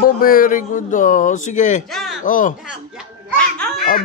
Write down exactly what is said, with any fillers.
Oh, very good. Oh, sige. Oh.